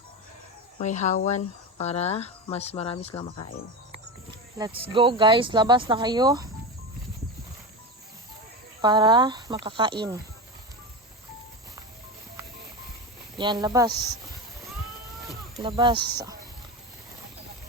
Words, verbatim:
may hawan para mas marami silang makain. Let's go guys, labas na kayo para makakain. Yan, labas. Labas.